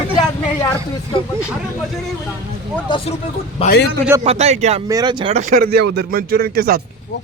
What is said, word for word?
यार तू इसका अरे मुझे नहीं वो दस रुपए को भाई तुझे पता है क्या मेरा झगड़ा कर दिया उधर मंचूरियन के साथ।